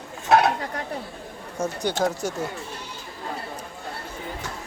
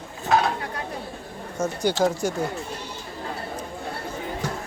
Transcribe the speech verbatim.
खर्चे खर्चे ते